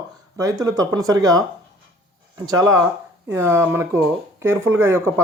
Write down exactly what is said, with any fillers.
రైతులు తప్పనిసరిగా చాలా మనకు కేర్ఫుల్గా ఈ యొక్క